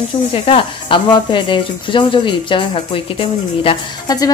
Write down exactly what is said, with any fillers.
총재가 암호화폐에 대해 좀 부정적인 입장을 갖고 있기 때문입니다. 하지만